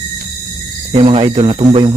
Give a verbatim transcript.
Yung mga idol, natumba yung